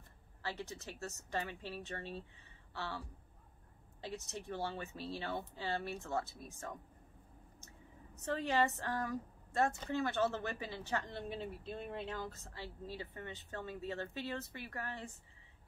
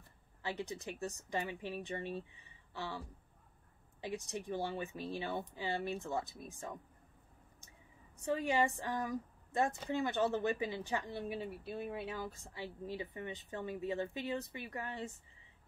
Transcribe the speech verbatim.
I get to take this diamond painting journey. Um, I get to take you along with me, you know, and it means a lot to me. So, so yes, um, that's pretty much all the whipping and chatting I'm going to be doing right now, because I need to finish filming the other videos for you guys.